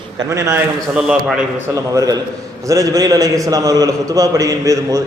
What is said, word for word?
கண்மணி நாயகம் ஸல்லல்லாஹு அலைஹி வஸல்லம் அவர்கள் ஹஸரத் ஜிப்ரீல் அலைஹிஸ்ஸலாம் அவர்கள் ஹுத்பா படிக்கும் போது